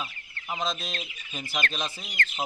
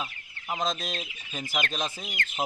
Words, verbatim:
আমাদের friend circle আছে।